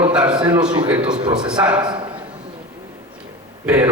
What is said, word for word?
comportarse los sujetos procesales. Pero